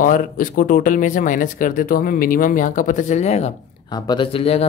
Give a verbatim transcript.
और इसको टोटल में से माइनस कर दे तो हमें मिनिमम यहाँ का पता चल जाएगा। हाँ, पता चल जाएगा